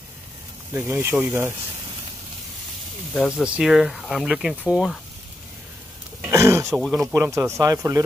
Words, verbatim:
Look, let me show you guys. That's the sear I'm looking for. So we're gonna put them to the side for a little